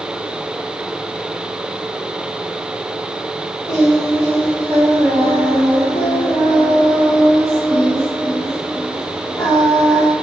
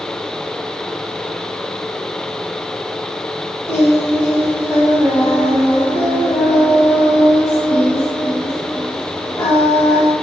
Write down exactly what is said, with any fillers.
(no speech)